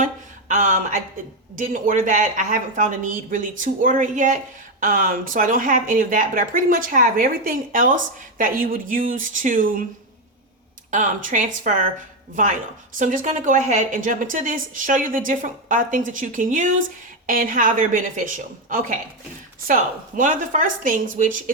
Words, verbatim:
Um, I didn't order that. I haven't found a need really to order it yet. Um, so I don't have any of that, but I pretty much have everything else that you would use to um, transfer vinyl. So I'm just going to go ahead and jump into this, show you the different uh, things that you can use and how they're beneficial. Okay, so one of the first things, which